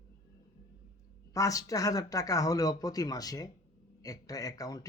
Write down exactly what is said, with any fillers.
পাঁচটা হাজার টাকা হলেও প্রতি মাসে একটা অ্যাকাউন্টে